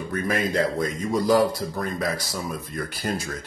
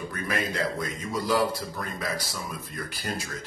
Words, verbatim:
remain that way. You would love to bring back some of your kindred.